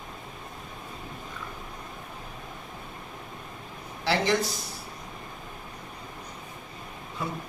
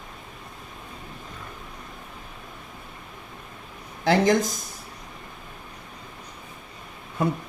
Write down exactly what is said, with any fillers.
angles हम